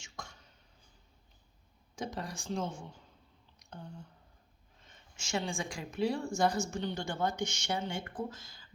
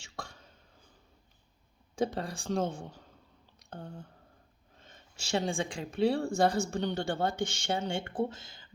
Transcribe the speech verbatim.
Тепер знову ще не закріплюю. Зараз будемо додавати ще нитку